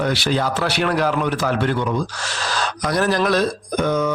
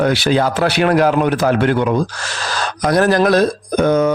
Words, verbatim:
യാത്രാക്ഷീണം കാരണം ഒരു താല്പര്യക്കുറവ്. അങ്ങനെ ഞങ്ങൾ